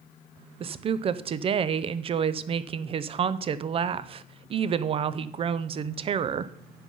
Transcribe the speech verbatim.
The spook of today enjoys making his haunted laugh, even while he groans in terror.